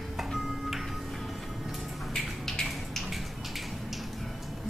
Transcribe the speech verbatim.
(no speech)